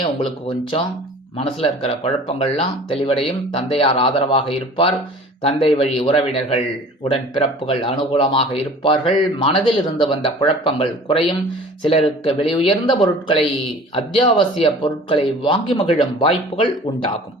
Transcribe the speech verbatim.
உங்களுக்கு கொஞ்சம் மனசில் இருக்கிற குழப்பங்கள்லாம் தெளிவடையும். தந்தையார் ஆதரவாக இருப்பார். தந்தை வழி உறவினர்கள் உடன்பிறப்புகள் அனுகூலமாக இருப்பார்கள். மனதில் இருந்து வந்த குழப்பங்கள் குறையும். சிலருக்கு விலை உயர்ந்த பொருட்களை, அத்தியாவசிய பொருட்களை வாங்கி மகிழும் வாய்ப்புகள் உண்டாகும்.